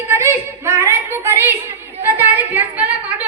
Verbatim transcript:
કરીશ મહારાજ હું કરીશ તો તારી ભેંસ પેલા પાડો